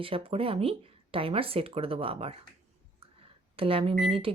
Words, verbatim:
হিসাব করে আমি টাইমার সেট করে দেবো আবার। তাহলে আমি মিনিটে